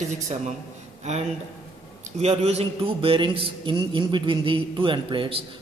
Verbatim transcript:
thirty-six millimeters, and we are using two bearings in, in between the two end plates.